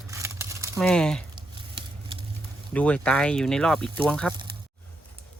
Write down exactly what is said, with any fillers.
แม่ดูไอ้ตายอยู่ในรอบอีกตัวครับ